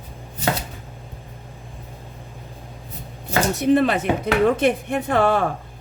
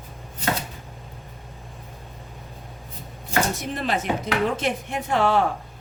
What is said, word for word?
씹는 맛이. 이렇게 해서